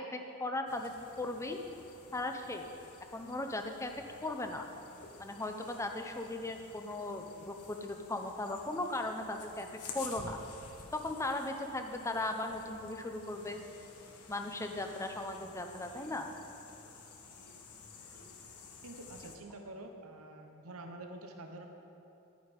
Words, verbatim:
Effect করার তাদের করবেই, তারা শেষ। এখন ধরো যাদেরকে এফেক্ট করবে না, মানে হয়তো বা তাদের শরীরের কোনো রোগ প্রতিরোধ ক্ষমতা বা কোনো কারণে তাদেরকে এফেক্ট করলো না, তখন তারা বেঁচে থাকবে, তারা আবার নতুন করে শুরু করবে মানুষের যাত্রা, সমাজের যাত্রা, তাই না? কিন্তু আচ্ছা চিন্তা করো, ধরো আমাদের মতো সাধারণ